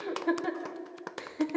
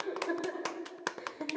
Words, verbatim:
(no speech)